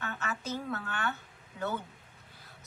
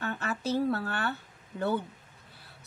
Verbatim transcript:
ang ating mga load.